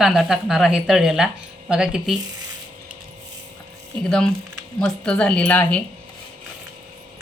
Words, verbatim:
कांदा टाकणार आहे तळलेला. बघा किती एकदम मस्त झालेला आहे.